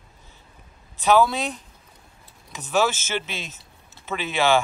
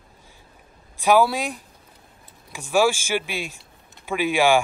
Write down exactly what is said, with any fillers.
Tell me, because those should be pretty uh,